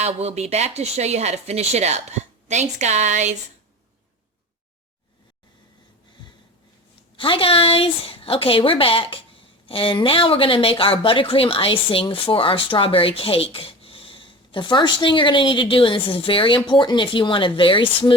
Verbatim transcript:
I will be back to show you how to finish it up. Thanks, guys. Hi, guys. Okay, we're back. And now we're going to make our buttercream icing for our strawberry cake. The first thing you're going to need to do, and this is very important if you want a very smooth